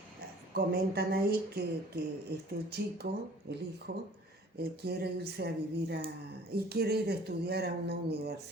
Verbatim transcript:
comentan ahí que, que este chico, el hijo, eh, quiere irse a vivir a, y quiere ir a estudiar a una universidad.